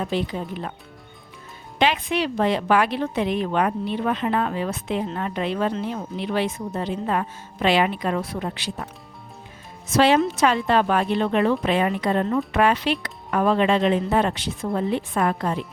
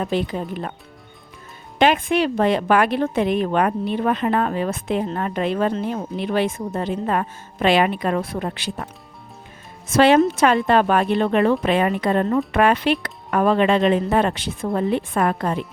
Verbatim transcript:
ಬೇಕಾಗಿಲ್ಲ. ಟ್ಯಾಕ್ಸಿ ಬಯ ಬಾಗಿಲು ತೆರೆಯುವ ನಿರ್ವಹಣಾ ವ್ಯವಸ್ಥೆಯನ್ನು ಡ್ರೈವರ್ನೇ ನಿರ್ವಹಿಸುವುದರಿಂದ ಪ್ರಯಾಣಿಕರು ಸುರಕ್ಷಿತ. ಸ್ವಯಂ ಚಾಲಿತ ಬಾಗಿಲುಗಳು ಪ್ರಯಾಣಿಕರನ್ನು ಟ್ರಾಫಿಕ್ ಅವಘಡಗಳಿಂದ ರಕ್ಷಿಸುವಲ್ಲಿ ಸಹಕಾರಿ.